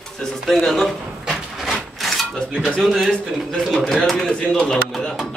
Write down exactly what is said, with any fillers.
se sostenga, ¿no? La explicación de este, de este material viene siendo la humedad.